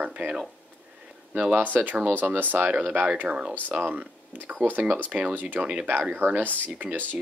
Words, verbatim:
front panel. Now the last set of terminals on this side are the battery terminals. Um, the cool thing about this panel is you don't need a battery harness. You can just use